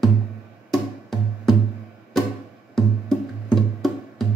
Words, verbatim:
(no speech)